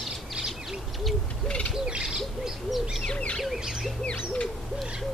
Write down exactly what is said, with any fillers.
(no speech)